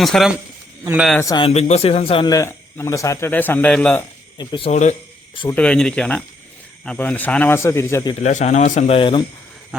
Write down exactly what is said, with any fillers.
നമസ്കാരം. നമ്മുടെ big boss season സെവനിൽ നമ്മുടെ സാറ്റർഡേ സൺഡേ ഉള്ള എപ്പിസോഡ് ഷൂട്ട് കഴിഞ്ഞിരിക്കുകയാണ്. അപ്പോൾ ഷാനവാസ് തിരിച്ചെത്തിയിട്ടില്ല. ഷാനവാസ് എന്തായാലും